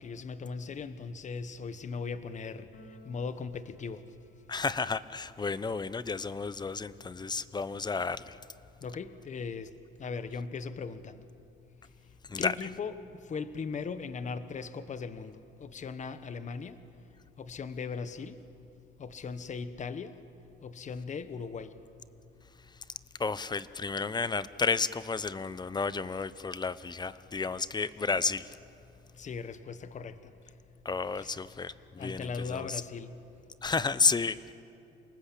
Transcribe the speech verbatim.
Yo sí me tomo en serio, entonces hoy sí me voy a poner modo competitivo. Bueno, bueno, ya somos dos, entonces vamos a darle. Ok, eh, a ver, yo empiezo preguntando. ¿Qué Dale. equipo fue el primero en ganar tres Copas del Mundo? Opción A, Alemania. Opción B, Brasil. Opción C, Italia. Opción D, Uruguay. Uf, el primero en ganar tres copas del mundo. No, yo me voy por la fija. Digamos que Brasil. Sí, respuesta correcta. Oh, súper. Bien, Ante la duda, empezamos. Brasil. Sí,